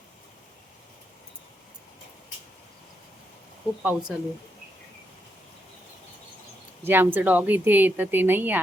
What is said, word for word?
खूप पाऊस चालू आहे. जे आमचं डॉग इथे येतं ते नाही आहे.